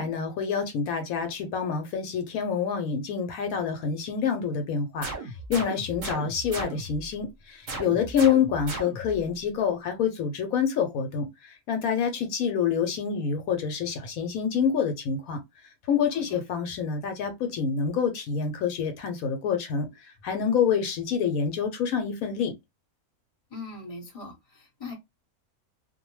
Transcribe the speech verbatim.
还呢会邀请大家去帮忙分析天文望远镜拍到的恒星亮度的变化，用来寻找系外的行星。有的天文馆和科研机构还会组织观测活动，让大家去记录流星雨或者是小行星经过的情况。通过这些方式呢，大家不仅能够体验科学探索的过程，还能够为实际的研究出上一份力。嗯，没错。那